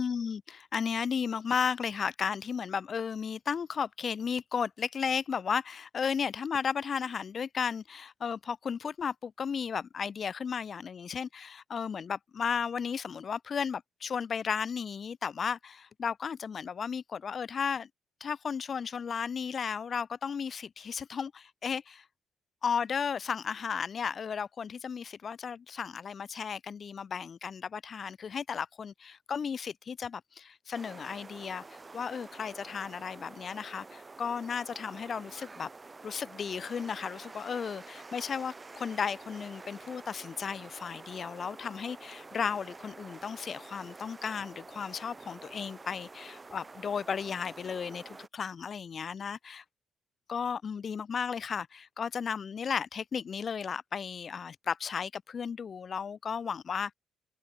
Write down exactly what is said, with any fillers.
อืมอันเนี้ยดีมากๆเลยค่ะการที่เหมือนแบบเออมีตั้งขอบเขตมีกฎเล็กๆแบบว่าเออเนี่ยถ้ามารับประทานอาหารด้วยกันเออพอคุณพูดมาปุ๊บก็มีแบบไอเดียขึ้นมาอย่างหนึ่งอย่างเช่นเออเหมือนแบบมาวันนี้สมมุติว่าเพื่อนแบบชวนไปร้านนี้แต่ว่าเราก็อาจจะเหมือนแบบว่ามีกฎว่าเออถ้าถ้าคนชวนชวนร้านนี้แล้วเราก็ต้องมีสิทธิ์ที่จะต้องเอ๊ะออร์เดอร์สั่งอาหารเนี่ยเออเราควรที่จะมีสิทธิ์ว่าจะสั่งอะไรมาแชร์กันดีมาแบ่งกันรับประทานคือให้แต่ละคน ก็มีสิทธิ์ที่จะแบบเสนอไอเดียว่าเออใครจะทานอะไรแบบเนี้ยนะคะก็น่าจะทำให้เรารู้สึกแบบรู้สึกดีขึ้นนะคะรู้สึกว่าเออไม่ใช่ว่าคนใดคนหนึ่งเป็นผู้ตัดสินใจอยู่ฝ่ายเดียวแล้วทำให้เราหรือคนอื่นต้องเสียความต้องการหรือความชอบของตัวเองไปแบบโดยปริยายไปเลยในทุกๆครั้งอะไรอย่างเงี้ยนะก็อืมดีมากๆเลยค่ะก็จะนำนี่แหละเทคนิคนี้เลยล่ะไปอ่าปรับใช้กับเพื่อนดูแล้วก็หวังว่า